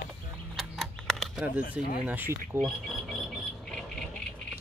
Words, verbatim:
Tradycyjnie na sitku